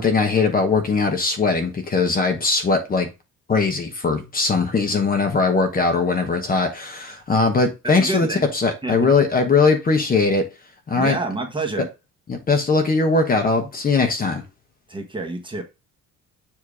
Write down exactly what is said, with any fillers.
thing I hate about working out is sweating because I sweat like crazy for some reason whenever I work out or whenever it's hot. Uh, but That's thanks for the thing. tips. I, I really, I really appreciate it. All right. Yeah, my pleasure. Be- yeah, best of luck at your workout. I'll see you next time. Take care. You too.